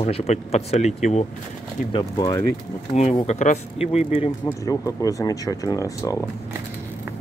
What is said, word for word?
Можно еще подсолить его и добавить. Вот мы его как раз и выберем. Смотрите, какое замечательное сало.